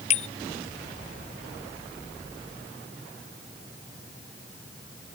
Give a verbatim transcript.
(no speech)